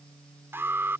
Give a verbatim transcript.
(no speech)